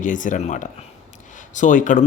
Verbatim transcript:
చేసిరన్నమాట. So ఇక్కడ